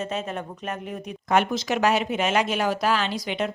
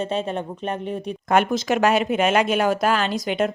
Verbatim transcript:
भूक लागली होती. काल पुष्कर बाहेर फिरायला गेला होता आणि स्वेटर